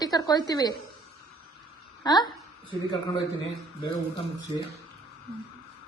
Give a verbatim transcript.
ಈ ಕರ್ಕೊಯ್ತೀವಿ ಹಾ ಸಿಡಿ ಕರ್ಕೊಂಡು ಹೋಗ್ತೀನಿ ಬೇಗ ಊಟ ಮುಗಿಸಿ